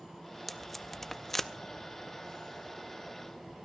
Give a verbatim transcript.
(no speech)